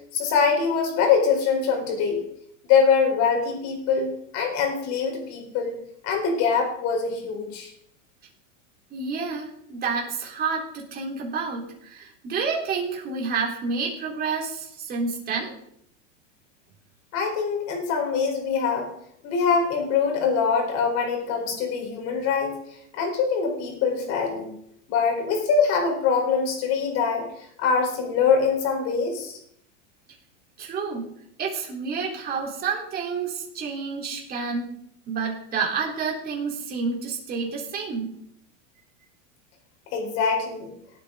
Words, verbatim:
Society was very different from today. There were wealthy people and enslaved people, and the gap was huge. Yeah, that's hard to think about. Do you think we have made progress since then? I think in some ways we have we have improved a lot uh, when it comes to the human rights and treating the people fairly. But we still have a problems today that are similar in some ways. True. It's weird how some things change can, but the other things seem to stay the same. Exactly.